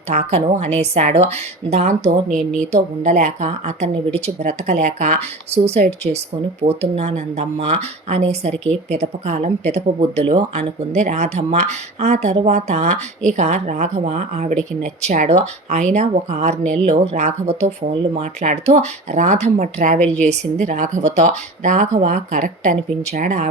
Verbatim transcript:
తాకను అనేశాడు. దాంతో నేను నీతో ఉండలేక అతన్ని విడిచి బ్రతకలేక సూసైడ్ చేసుకొని పోతున్నానందమ్మ అనేసరికి పిదపకాలం పిదప బుద్ధులు అనుకుంది రాధమ్మ. ఆ తరువాత ఇక రాఘవ ఆవిడికి నచ్చాడు. అయినా ఒక ఆరు నెలలు రాఘవతో ఫోన్లు మాట్లాడుతూ రాధమ్మ ట్రావెల్ చేసింది రాఘవతో. రాఘవ కరెక్ట్ అనిపించాడు.